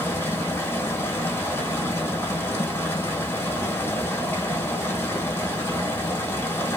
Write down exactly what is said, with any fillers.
(no speech)